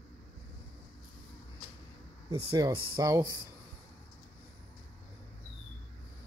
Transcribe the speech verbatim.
Esse é o South